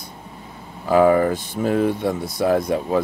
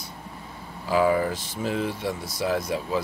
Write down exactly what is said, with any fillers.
are smooth on the sides that was